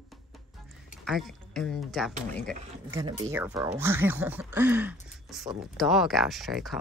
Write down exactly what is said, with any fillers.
I am definitely gonna be here for a while. This little dog ashtray cup.